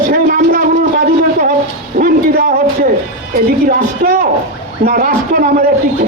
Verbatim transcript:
সেই মামলাগুলোর বাদীদের তো হুমকি দেওয়া হচ্ছে। এদিকে রাষ্ট্র না রাষ্ট্র নামের একটি